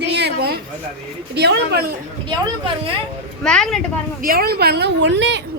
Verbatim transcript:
இருக்கும். இது எவ்வளவு பாருங்க, இது எவ்வளவு பாருங்க, மேக்னெட் பாருங்க, இது எவ்வளவு பாருங்க. ஒன்னு